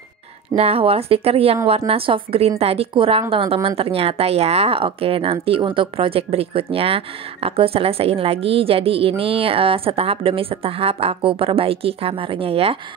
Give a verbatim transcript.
Nah, wall sticker yang warna soft green tadi kurang teman-teman ternyata ya. Oke, nanti untuk project berikutnya aku selesaiin lagi. Jadi ini uh, setahap demi setahap aku perbaiki kamarnya ya.